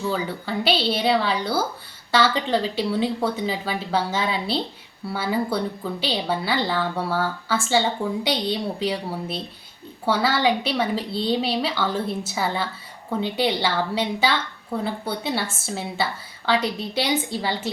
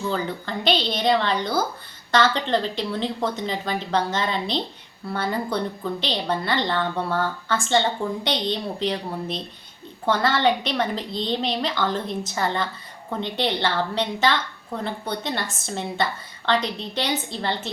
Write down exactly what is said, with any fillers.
gold అంటే వేరే వాళ్ళు తాకట్లో పెట్టి మునిగిపోతున్నటువంటి బంగారాన్ని మనం కొనుక్కుంటే ఏమన్నా లాభమా, అసలు అలా కొంటే ఏం ఉపయోగం ఉంది, కొనాలంటే మనం ఏమేమి ఆలోచించాలా, కొనితే లాభం ఎంత, కొనకపోతే నష్టం ఎంత, వాటి డీటెయిల్స్ ఇవాళ